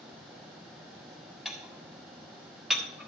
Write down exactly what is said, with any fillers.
(no speech)